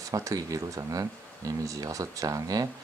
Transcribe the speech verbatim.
스마트 기기로 저는 이미지 여섯 장에